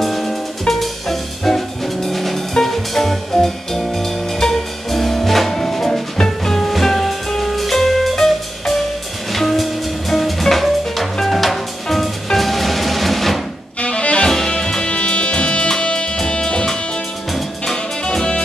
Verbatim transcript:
(no speech)